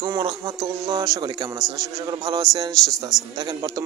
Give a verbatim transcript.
আসসালামু আলাইকুম ওয়া রাহমাতুল্লাহ। সকলে কেমন আছেন? আশা করি সকলে ভালো আছেন, সুস্থ আছেন। দেখেন বর্তমানে